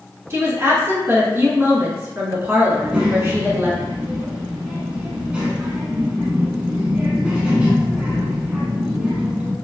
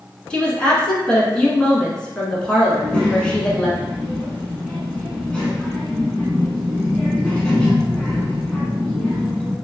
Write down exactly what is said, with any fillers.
She was absent but a few moments from the parlor where she had left.